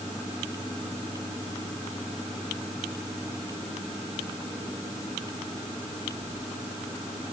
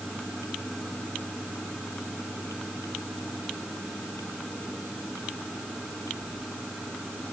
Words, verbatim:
(no speech)